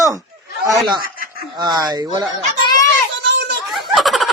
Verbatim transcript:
Ay, wala. Ay, wala na.